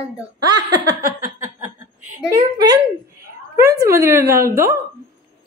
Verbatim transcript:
Ronaldo. Your friend? Friends mo ni Ronaldo?